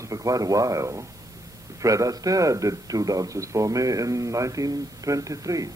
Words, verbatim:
For quite a while. Fred Astaire did two dances for me in nineteen twenty-three.